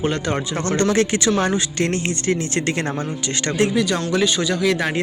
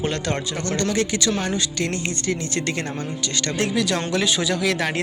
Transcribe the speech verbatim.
সফলতা অর্জন করো। তোমাকে কিছু মানুষ টেনে হিঁচড়ে নিচের দিকে নামানোর চেষ্টা করবে, দেখবে জঙ্গলে সোজা হয়ে দাঁড়িয়ে